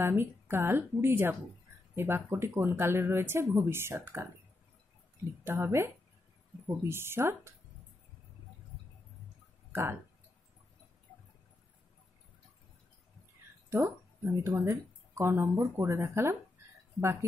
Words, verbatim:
আমি কাল উড়ে যাব। এই বাক্যটি কোন কালে রয়েছে? ভবিষ্যৎকালে। লিখতে হবে ভবিষ্যৎ কাল। তো আমি তোমাদের ক নম্বর করে দেখালাম, বাকি